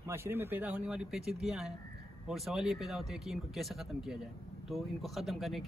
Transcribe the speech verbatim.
माशरे में पैदा होने वाली पेचीदगियाँ हैं और सवाल ये पैदा होते हैं कि इनको कैसे ख़त्म किया जाए। तो इनको ख़त्म करने